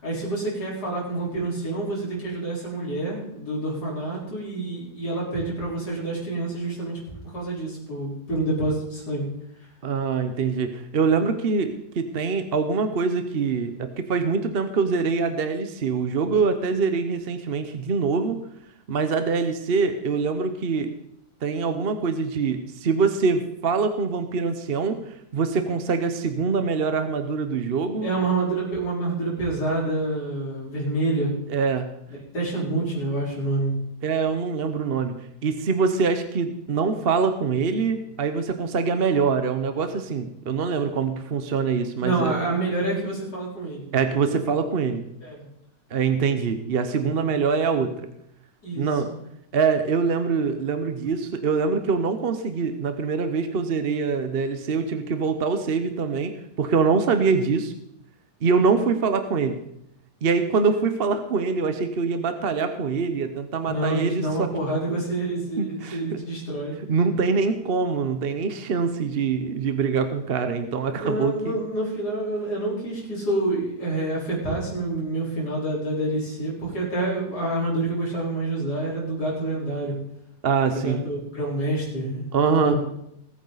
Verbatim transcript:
Aí se você quer falar com o vampiro ancião, você tem que ajudar essa mulher do, do orfanato e, e ela pede pra você ajudar as crianças justamente por causa disso, por, pelo depósito de sangue. Ah, entendi. Eu lembro que, que tem alguma coisa que... É porque faz muito tempo que eu zerei a D L C. O jogo eu até zerei recentemente de novo, mas a D L C eu lembro que tem alguma coisa de... Se você fala com o vampiro ancião, você consegue a segunda melhor armadura do jogo. É uma armadura, uma armadura pesada, vermelha. É. É Teshamut, né, eu acho o nome. É, eu não lembro o nome. E se você acha que não fala com ele, aí você consegue a melhor. É um negócio assim, eu não lembro como que funciona isso. Mas não, é... a melhor é a que você fala com ele. É a que você fala com ele. É. É, entendi. E a segunda melhor é a outra. Isso. Não, é, eu lembro, lembro disso. Eu lembro que eu não consegui, na primeira vez que eu zerei a D L C, eu tive que voltar o save também, porque eu não sabia disso. E eu não fui falar com ele. E aí, quando eu fui falar com ele, eu achei que eu ia batalhar com ele, ia tentar matar não, ele. Dá uma só porrada que você se, se destrói. Não tem nem como, não tem nem chance de, de brigar com o cara. Então acabou eu, que... No, no final, eu, eu não quis que isso é, afetasse meu, meu final da, da D L C, porque até a armadura que eu gostava mais de usar era do gato lendário. Ah, sim. Do Grão-Mestre. Aham. Uhum.